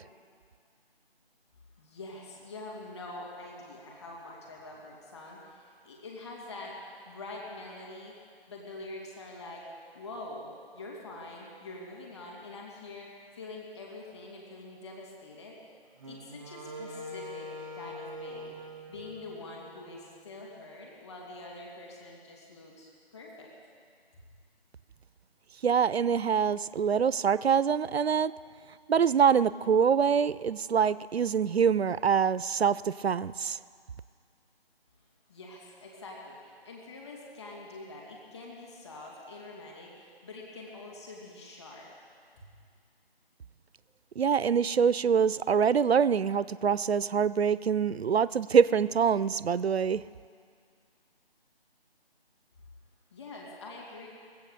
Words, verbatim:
Yes, you have no idea how much I love that song. I- It has that bright melody, but the lyrics are like, whoa, you're fine, you're moving on, and I'm here feeling everything and feeling devastated. It's such a specific kind of pain, being the one who is still hurt while the other person just looks perfect. Yeah, and it has little sarcasm in it, but it's not in a cruel way. It's like using humor as self defense. Yes, exactly. And Fearless can do that. It can be soft and romantic, but it can also be sharp. Yeah, and it shows she was already learning how to process heartbreak in lots of different tones, by the way. Yes, I agree.